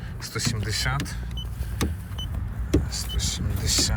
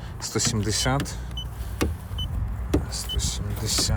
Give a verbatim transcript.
сто сімдесят. сто сімдесят.